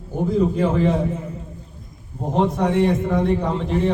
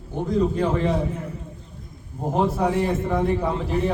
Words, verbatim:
ਉਹ ਵੀ ਰੁਕਿਆ ਹੋਇਆ ਹੈ। ਬਹੁਤ ਸਾਰੇ ਇਸ ਤਰ੍ਹਾਂ ਦੇ ਕੰਮ ਜਿਹੜੇ